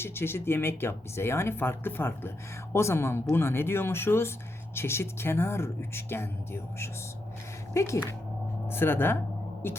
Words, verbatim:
çeşit çeşit yemek yap bize. Yani farklı farklı. O zaman buna ne diyormuşuz? Çeşitkenar üçgen diyormuşuz. Peki sırada